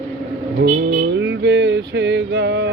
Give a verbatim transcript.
ভুলবে সে গা